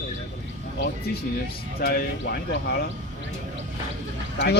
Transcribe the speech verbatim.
我之前就係玩過下啦，但係